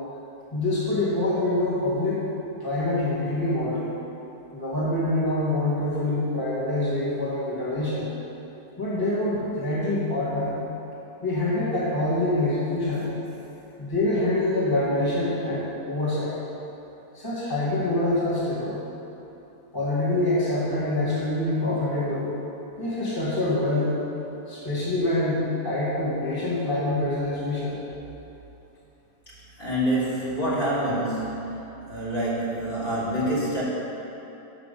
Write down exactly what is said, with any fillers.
This could evolve into a public-private utility model. Government may not want to fully privatize rainfall intervention, but they would gladly partner. We handle technology and execution. They will handle the evaluation and oversight. Such hybrid models are stable, politically accepted, and extremely profitable if structured well, especially when tied to nation climate resilience mission. And if what happens, uh, like uh, our biggest